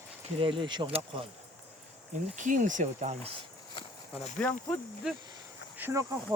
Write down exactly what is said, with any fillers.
kerakli ishlar qoldi. Endi keyingisi o'tamiz. Mana bu ham xuddi shunaqa